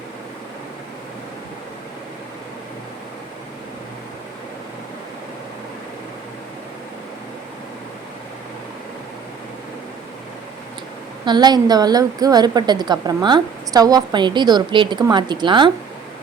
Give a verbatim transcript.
நல்லா இந்த அளவுக்கு வறுபட்டதுக்கு அப்புறமா ஸ்டவ் ஆஃப் பண்ணிவிட்டு இது ஒரு பிளேட்டுக்கு மாற்றிக்கலாம்.